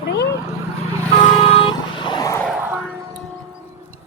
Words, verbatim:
Pre.